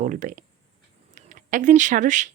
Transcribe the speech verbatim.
বলবে। একদিন সারসী